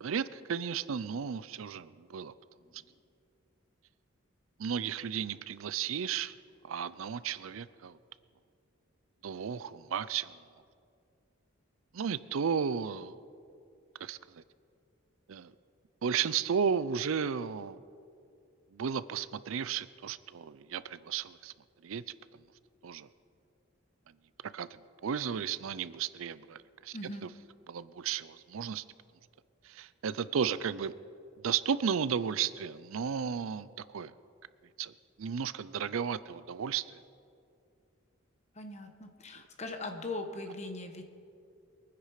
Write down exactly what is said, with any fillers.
Редко, конечно, но все же было, потому что многих людей не пригласишь, а одного человека, вот, двух максимум. Ну и то, как сказать, э, большинство уже было посмотревших то, что я приглашал их смотреть, потому что тоже они прокатами пользовались, но они быстрее брали кассеты, у Мгм. них было больше возможностей, потому что это тоже как бы доступное удовольствие, но такое, как говорится, немножко дороговатое удовольствие. Понятно. Скажи, а до появления ви